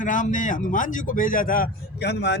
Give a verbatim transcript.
राम ने हनुमान जी को भेजा था कि हनुमान